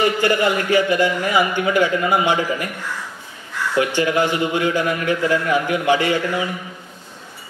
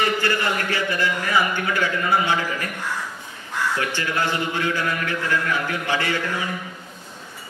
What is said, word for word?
එච්චර කල් හිටියත් වැඩන්නේ අන්තිමට වැටෙනවා නම් මඩටනේ. කොච්චර කල් සුදුපුරියට අනන්නකද වැඩන්නේ අන්තිමට මඩේ වැටෙනවනේ.